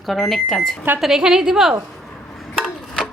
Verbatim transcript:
করো অনেক কাজ। তাড়াতাড়ি এখানেই দিব।